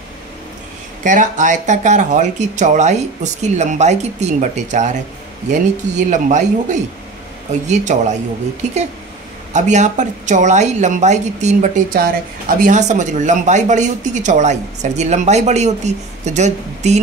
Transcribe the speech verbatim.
कह रहा आयताकार हॉल की चौड़ाई उसकी लंबाई की तीन बटे चार है, यानी कि ये लंबाई हो गई और ये चौड़ाई हो गई। ठीक है, अब यहाँ पर चौड़ाई लंबाई की तीन बटे चार है। अब यहाँ समझ लो लंबाई बड़ी होती कि चौड़ाई? सर जी लंबाई बड़ी होती, तो जो तीन